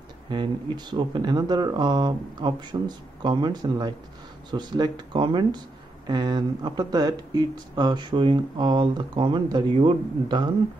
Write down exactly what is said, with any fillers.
and it's open another uh, options, comments and likes. So select comments, and after that it's uh, showing all the comment that you done